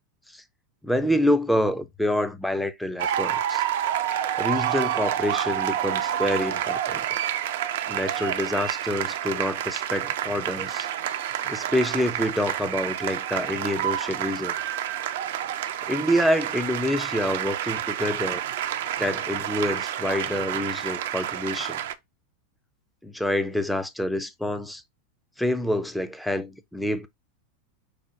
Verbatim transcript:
When we look uh, beyond bilateral efforts, regional cooperation becomes very important. Natural disasters do not respect borders, especially if we talk about like the Indian Ocean region. India and Indonesia working together can influence wider regional coordination. Joint disaster response frameworks like help neigh-